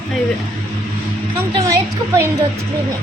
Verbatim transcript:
సంవత్సరం ఎత్తుకుపోయింది వచ్చి